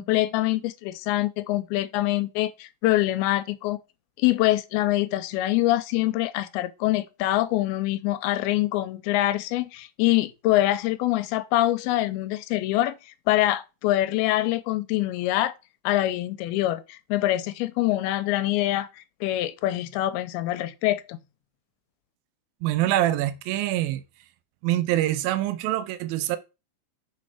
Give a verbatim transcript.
completamente estresante, completamente problemático. Y pues la meditación ayuda siempre a estar conectado con uno mismo, a reencontrarse y poder hacer como esa pausa del mundo exterior para poderle darle continuidad a la vida interior. Me parece que es como una gran idea que pues he estado pensando al respecto. Bueno, la verdad es que me interesa mucho lo que tú estás